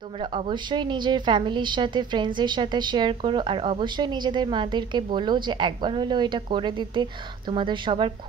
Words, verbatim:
তোমরা অবশ্যই নিজের ফ্যামিলির সাথে ফ্রেন্ডসের সাথে শেয়ার করো আর অবশ্যই নিজেদের মাদেরকে বলো যে একবার হলেও এটা করে দিতে। তোমাদের সবার